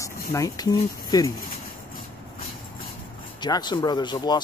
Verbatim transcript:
nineteen fifty. Jackson Brothers of Los